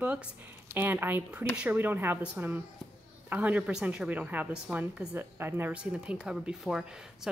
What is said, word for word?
books, and I'm pretty sure we don't have this one. I'm one hundred percent sure we don't have this one because I've never seen the pink cover before. So